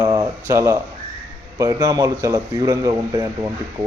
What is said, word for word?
చాలా పరిణామాలు చాలా తీవ్రంగా ఉంటాయన్నటువంటి